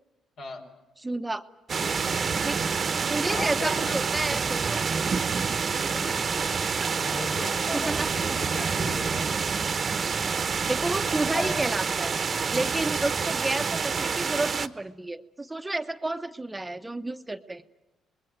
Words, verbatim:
शूला मुझे जैसा कुछ होता है देखो वो चूहा ही कहलाता है, लेकिन उसको गैस और लकड़ी की जरूरत नहीं पड़ती है। तो सोचो ऐसा कौन सा चूल्हा है जो हम यूज करते हैं।